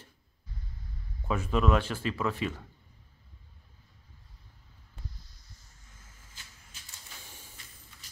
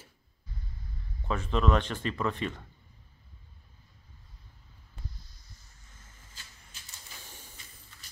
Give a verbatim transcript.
cu ajutorul acestui profil.